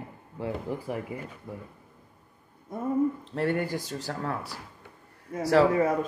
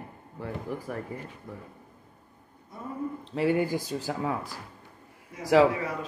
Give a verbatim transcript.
but it looks like it. But um, maybe they just threw something else. Yeah, so they're out of